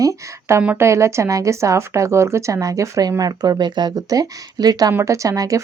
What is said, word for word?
Tomato ಎಲ್ಲ ಚೆನ್ನಾಗಿ soft ಆಗೋವರೆಗೂ ಚೆನ್ನಾಗಿ ಫ್ರೈ ಮಾಡ್ಕೊಳ್ಬೇಕಾಗುತ್ತೆ. ಇಲ್ಲಿ ಟೊಮೊಟೊ ಚೆನ್ನಾಗಿ